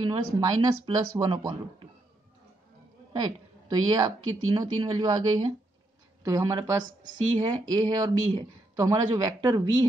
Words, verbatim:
Inverse minus plus one upon root two, right. तो ये आपकी तीनों तीन वैल्यू आ गई है। तो हमारे पास सी है, ए है और बी है। तो हमारा जो वेक्टर वी